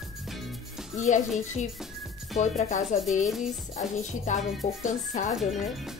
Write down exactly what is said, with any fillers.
E a gente foi pra casa deles, a gente tava um pouco cansado, né?